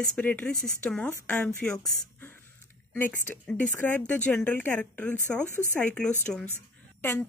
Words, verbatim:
respiratory system of amphiox. Next, describe the general characteristics of cyclostomes. tenth